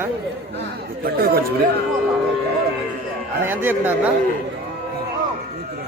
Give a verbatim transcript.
పట్టు కొంచెం అని ఎంత చెప్తున్నారన్నా?